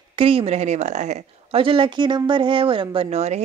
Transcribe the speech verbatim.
Cream रहने वाला है। और जो लकी नंबर है वो नंबर नौ रहे।